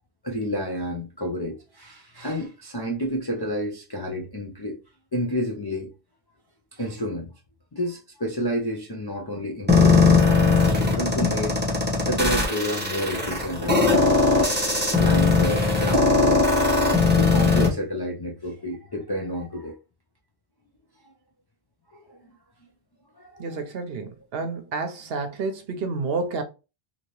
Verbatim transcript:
rely on coverage, and scientific satellites carried incre- increasingly instruments. This specialization not only improved science but also made satellite program more efficient and reliable. Planning for example, the complex satellite network we depend on today. Yes, exactly. And as satellites became more